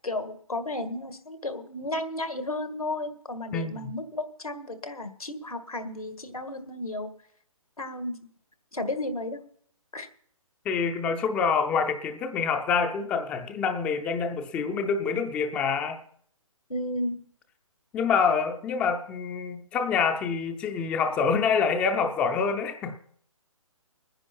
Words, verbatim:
Kiểu, có vẻ như nó sẽ, kiểu, nhanh nhạy hơn thôi, còn mà để mà Ừm. mức độ chăm với cả chịu học hành thì chị đau hơn tao nhiều. Tao chả biết gì mấy đâu. Thì nói chung là ngoài cái kiến thức mình học ra thì cũng cần phải kỹ năng mềm nhanh nhạy một xíu mới được mới được việc mà. Ừm. Nhưng mà nhưng mà, ừm, trong nhà thì chị học dở hơn hay là em học giỏi hơn ấy?